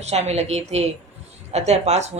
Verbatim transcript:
कक्षा में लगे थे, अतः पास